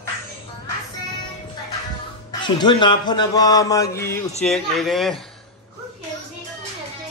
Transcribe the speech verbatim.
ฉันทุนนับพนบามากีอุเชกเลย